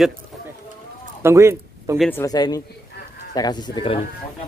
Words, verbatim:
Tungguin, tungguin selesai ini. Saya kasih stikernya.